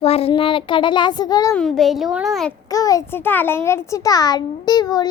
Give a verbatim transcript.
വർണ്ണക്കടലാസുകളും ബലൂണും ഒക്കെ വെച്ചിട്ട് അലങ്കരിച്ചിട്ട് അടിപൊളി